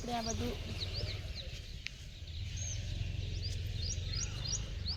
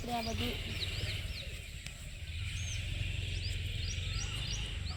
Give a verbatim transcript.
આપણે આ બધું